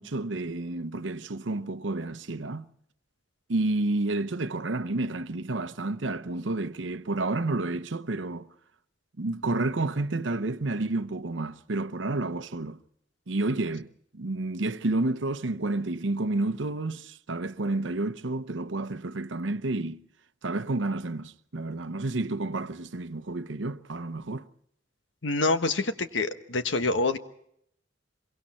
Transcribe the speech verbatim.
hecho de, porque sufro un poco de ansiedad y el hecho de correr a mí me tranquiliza bastante al punto de que por ahora no lo he hecho, pero correr con gente tal vez me alivie un poco más, pero por ahora lo hago solo. Y oye, mm, diez kilómetros en cuarenta y cinco minutos, tal vez cuarenta y ocho, te lo puedo hacer perfectamente y tal vez con ganas de más, la verdad. No sé si tú compartes este mismo hobby que yo, a lo mejor. No, pues fíjate que, de hecho, yo odio.